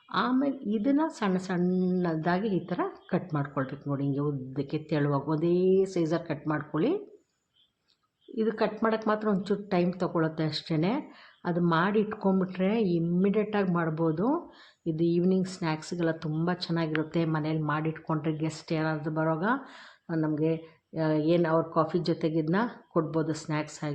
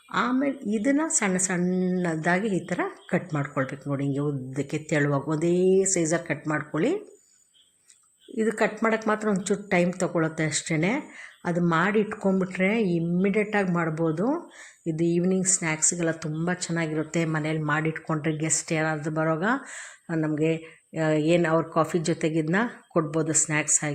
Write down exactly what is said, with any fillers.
ಆಮೇಲೆ ಇದನ್ನು ಸಣ್ಣ ಸಣ್ಣದಾಗಿ ಈ ಥರ ಕಟ್ ಮಾಡ್ಕೊಳ್ಬೇಕು ನೋಡಿ. ಹಿಂಗೆ ಉದ್ದಕ್ಕೆ ತೆಳುವಾಗಿ ಒಂದೇ ಸೈಜಾಗಿ ಕಟ್ ಮಾಡ್ಕೊಳ್ಳಿ. ಇದು ಕಟ್ ಮಾಡೋಕ್ಕೆ ಮಾತ್ರ ಒಂಚೂರು ಟೈಮ್ ತೊಗೊಳುತ್ತೆ ಅಷ್ಟೇ. ಅದು ಮಾಡಿ ಇಟ್ಕೊಂಡ್ಬಿಟ್ರೆ ಇಮ್ಮಿಡಿಯೇಟಾಗಿ ಮಾಡ್ಬೋದು. ಇದು ಈವ್ನಿಂಗ್ ಸ್ನ್ಯಾಕ್ಸ್ಗೆಲ್ಲ ತುಂಬ ಚೆನ್ನಾಗಿರುತ್ತೆ. ಮನೇಲಿ ಮಾಡಿಟ್ಕೊಂಡ್ರೆ ಗೆಸ್ಟ್ ಏನಾದರೂ ಬರೋವಾಗ ನಮಗೆ ಏನು ಅವ್ರ ಕಾಫಿ ಜೊತೆಗಿದನ್ನ ಕೊಡ್ಬೋದು ಸ್ನ್ಯಾಕ್ಸ್ ಆಗಿ.